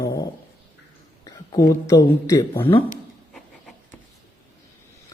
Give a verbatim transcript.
တော့ကိုသုံးတစ်ပေါ့နော်